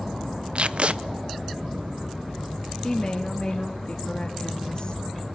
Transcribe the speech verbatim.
He may or may not be correct on this.